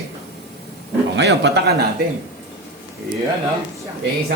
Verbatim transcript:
O ngayon, patakan natin. Yan, no? Eh,